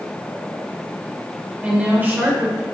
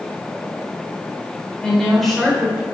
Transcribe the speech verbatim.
And now sharper.